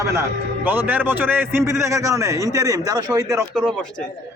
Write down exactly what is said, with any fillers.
হবে না। গত দেড় বছরে সিম্পিতি দেখার কারণে ইন্টারিম যারা শহীদদের রক্ত বসছে